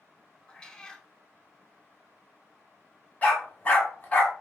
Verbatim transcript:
(no speech)